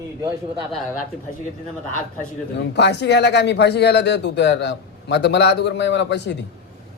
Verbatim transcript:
देवाशिवाय आता रात्री फाशी घेतली ना, मग आज फाशी घेतो. फाशी घ्यायला काय मी फाशी घ्यायला देत होतो यार. मग मला अगोदर मला पैसे दे.